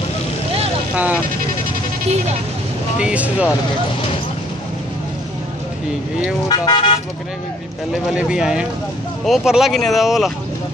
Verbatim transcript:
हाँ तीस हज़ार रुपये का। ठीक है, ये वो लास्ट बकरे पहले वाले भी आए हैं। वो परला किन्ने दा वो वाला